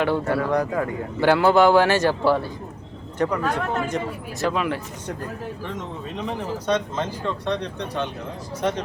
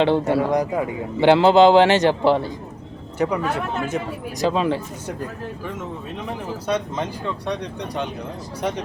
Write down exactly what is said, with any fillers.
అడుగుతాను తర్వాత అడిగాను. బ్రహ్మబాబు అనే చెప్పాలి. చెప్పండి చెప్పండి చెప్పండి చెప్పండి. నువ్వు వినమని ఒకసారి మనిషికి ఒకసారి చెప్తే చాలు కదా. ఒకసారి